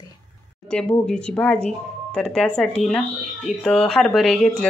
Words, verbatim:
ते भोगीची भाजी, तर त्यासाठी ना इथं हरभरे घेतले